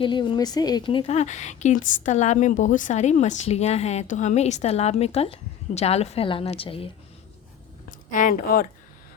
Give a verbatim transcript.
के लिए उनमें से एक ने कहा कि इस तालाब में बहुत सारी मछलियां हैं, तो हमें इस तालाब में कल जाल फैलाना चाहिए। एंड और